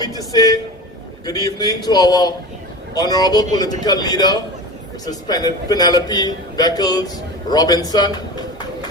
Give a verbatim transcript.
To say good evening to our honorable political leader, Missus Penelope Beckles Robinson,